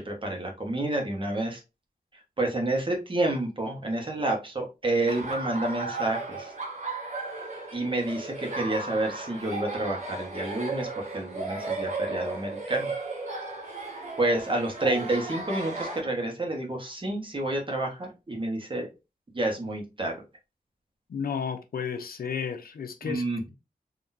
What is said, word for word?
preparé la comida de una vez. Pues en ese tiempo, en ese lapso, él me manda mensajes y me dice que quería saber si yo iba a trabajar el día lunes, porque el lunes es día feriado americano. Pues a los treinta y cinco minutos que regresé le digo, sí, sí voy a trabajar. Y me dice, ya es muy tarde. No puede ser. Es que es, Mm,